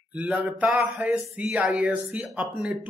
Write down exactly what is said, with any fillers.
लगता है सी I S C अपने